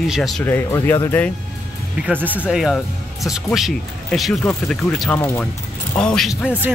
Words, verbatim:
yesterday or the other day, because this is a uh, it's a squishy, and she was going for the Gudetama one. Oh, she's playing the same